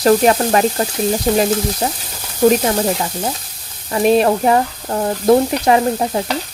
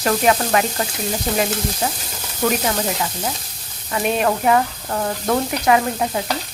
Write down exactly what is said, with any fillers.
शेवटी आपण बारीक कट केलेला शिमला मिरचीचा थोडी त्यामध्ये टाकला आणि अवघ्या दोन ते चार मिनटासाठी